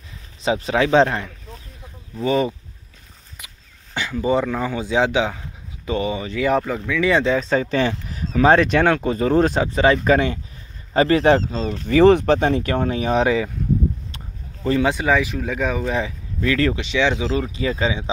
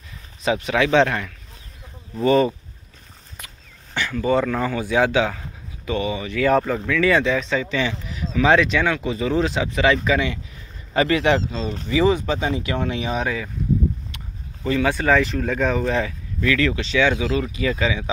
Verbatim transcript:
Subscriber हैं वो bore ना हो ज़्यादा, तो ये आप लोग वीडियो देख सकते हैं। हमारे चैनल को ज़रूर सब्सक्राइब करें। अभी तक व्यूज़ पता नहीं क्यों नहीं आ रहे, कोई मसला इशू लगा हुआ है। वीडियो को शेयर ज़रूर किया करें।